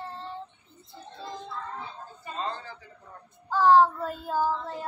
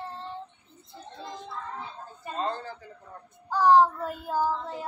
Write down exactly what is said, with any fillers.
आ गई आ गई।